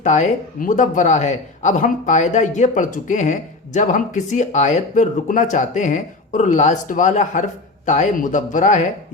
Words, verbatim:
ताए मुदव्वरा है। अब हम कायदा ये पढ़ चुके हैं, जब हम किसी आयत पर रुकना चाहते हैं और लास्ट वाला हर्फ ताए मुदव्वरा है